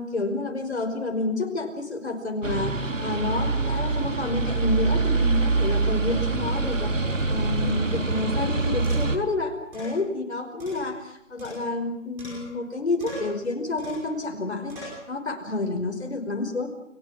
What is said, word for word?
Kiểu như là, bây giờ khi mà mình chấp nhận cái sự thật rằng là, à, nó đã không còn bên cạnh mình nữa thì mình có thể là cầu nguyện cho nó được, ờ, được, ờ, ra đi, được siêu thoát đấy bạn. Đấy, thì nó cũng là, ờ, gọi là, ừm, một cái nghi thức để khiến cho cái tâm trạng của bạn ấy, nó tạm thời là nó sẽ được lắng xuống.